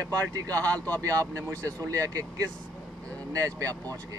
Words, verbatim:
Party का हाल तो अभी आपने मुझसे सुन लिया कि किस नैज पे आप पहुंच गए।